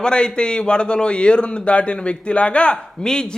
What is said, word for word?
ఎవరైతే ఈ వరదలో ఏరును దాటిన వ్యక్తిలాగా మీ